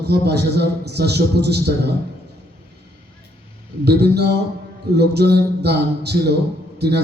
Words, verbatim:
বাইশ হাজার চারশো পঁচিশ টাকা। বিভিন্ন লোকজনের দান ছিল তিন